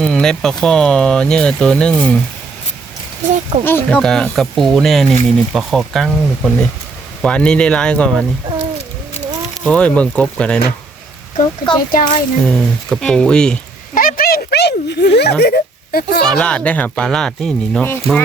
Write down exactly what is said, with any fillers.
ในปลาข้อเนื้อตัวนึงแล้วก็กระปูแน่นี่นี่ปลาข้อกั้งทุกคนดิหวานนี่ได้ร้ายกว่าวันนี้โอ้ยเบิ่งกบกันเลยเนาะกบกระจอยนะกระปูอีปิ้งปิ้งปลาลาดได้หาปลาลาดนี่นี่เนาะ